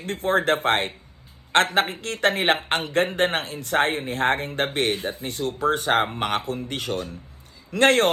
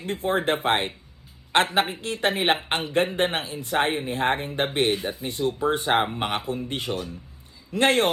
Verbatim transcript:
before the fight at nakikita nilang ang ganda ng ensayo ni Haring David at ni Super Sam, mga kondisyon, ngayon